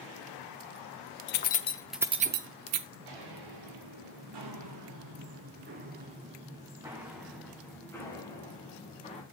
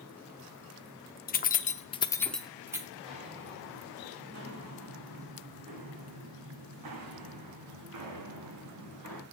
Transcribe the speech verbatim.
(no speech)